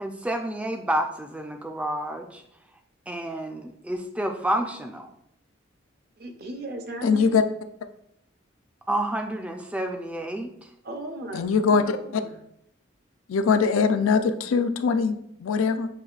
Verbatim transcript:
has seventy-eight boxes in the garage, and it's still functional. He, he has that. And you got one hundred seventy-eight. Oh my. And you're going to you're going to add another two, twenty, whatever.